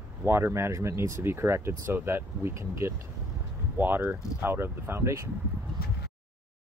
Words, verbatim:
water management needs to be corrected so that we can get water out of the foundation.